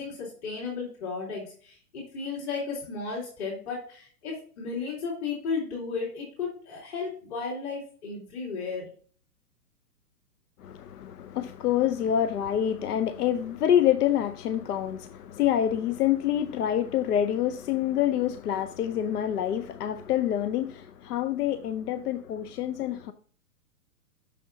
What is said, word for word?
sustainable products. It feels like a small step, but if millions of people do it, it could help wildlife everywhere. Of course, you're right, and every little action counts. See, I recently tried to reduce single use plastics in my life after learning how they end up in oceans and